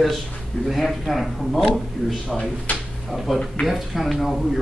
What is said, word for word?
You're going to have to kind of promote your site, uh, but you have to kind of know who your